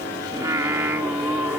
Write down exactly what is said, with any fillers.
(no speech)